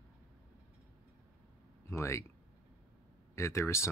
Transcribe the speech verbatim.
Like, if there was some